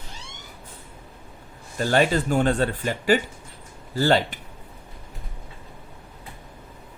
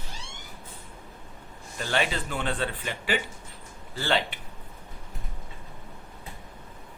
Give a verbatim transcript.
The light is known as a reflected light.